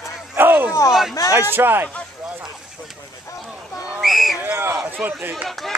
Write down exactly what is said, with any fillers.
Oh, oh nice try. That's what they...